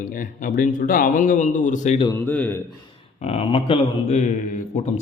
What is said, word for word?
அப்படின்னு சொல்லிட்டு அவங்க வந்து ஒரு சைடு வந்து மக்களை வந்து கூட்டம்